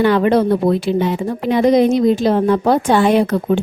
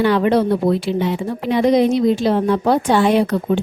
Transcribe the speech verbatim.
ഞാൻ അവിടെ ഒന്ന് പോയിട്ടുണ്ടായിരുന്നു. പിന്നെ അത് കഴിഞ്ഞ് വീട്ടിൽ വന്നപ്പോൾ ചായ ഒക്കെ കുടി